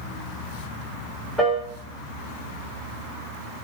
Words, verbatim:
(no speech)